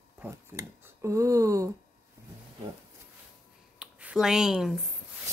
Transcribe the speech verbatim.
Park Felix. Ooh. What? Flames.